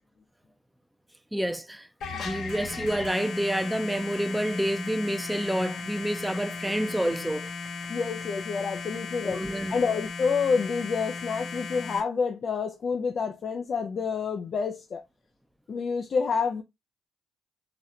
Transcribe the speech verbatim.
Yes, yes, you are right. They are the memorable days. We miss a lot. We miss our friends also. Yes, yes, you are absolutely right. Mm, And also, these uh, snacks which we have at uh, school with our friends are the best. We used to have